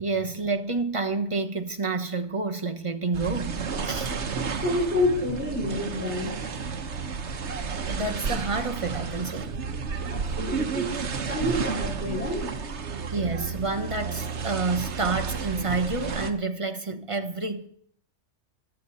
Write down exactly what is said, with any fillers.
Yes, letting time take its natural course, like letting go. Thinking truly living then. That's the heart of it, I can say. It teaches kind of freedom. Yes, one that uh, starts inside you and reflects in every